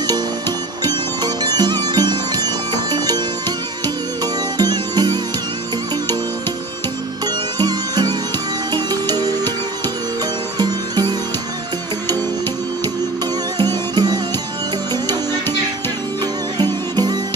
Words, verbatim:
(no speech)